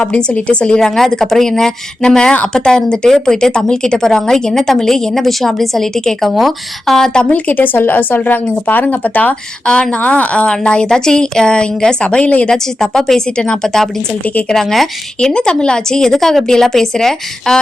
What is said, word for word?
அப்படின்னு சொல்லிட்டு சொல்லிடுறாங்க. அதுக்கப்புறம் என்ன நம்ம அப்பத்தான் இருந்துட்டு போயிட்டு தமிழ் கிட்ட போறாங்க. என்ன தமிழ் என்ன விஷயம் அப்படின்னு சொல்லிட்டு கேட்கவும் தமிழ் கிட்ட சொல்ல சொல்றாங்க இங்க பாருங்க அப்பத்தா, நான் நான் ஏதாச்சும் இங்க சபையில ஏதாச்சும் தப்பா பேசிட்டேன்னா அப்பத்தா அப்படின்னு சொல்லிட்டு கேட்கறாங்க. என்ன தமிழ் ஆச்சு, எதுக்காக இப்படி எல்லாம் பேசுற,